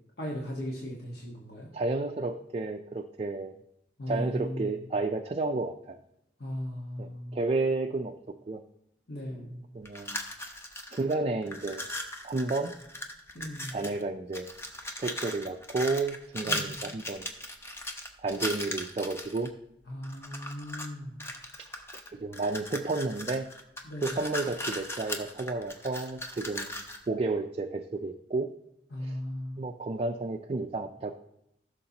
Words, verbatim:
아이를 가지시게 되신 건가요? 자연스럽게 그렇게 자연스럽게 어, 아이가 찾아온 것 같아요. 네, 아, 계획은 없었고요. 네. 그냥 중간에 이제 한 번 음, 아내가 이제 셋째를 낳고 중간에 이제 한 번 안 좋은 일이 있어가지고 아, 지금 많이 슬펐는데 또 네. 선물같이 넷째 아이가 찾아와서 지금 오 개월째 뱃속에 있고 아, 뭐 건강상에 큰 이상 없다고